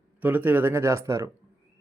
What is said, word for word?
తొలుత ఈ విధంగా చేస్తారు.